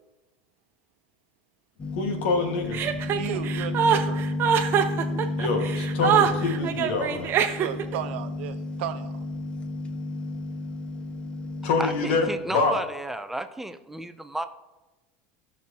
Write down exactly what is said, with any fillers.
Who you call a nigga? You, you're a nigga. Yo, Tony, oh, I gotta breathe here. Tony, yeah, Tony. Tony, I you can't there? kick nobody wow. out. I can't mute them up.